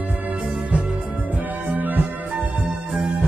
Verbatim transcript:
(no speech)